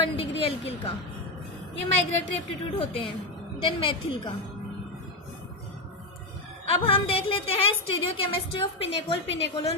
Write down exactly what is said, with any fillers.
One degree alkyl का, ये migratory aptitude होते हैं। देन मेथिल का। अब हम देख लेते हैं स्टीरियोकेमिस्ट्री ऑफ पिनेकोल पिनेकोलोन